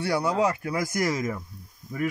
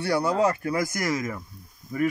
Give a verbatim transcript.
Друзья, на вахте на севере.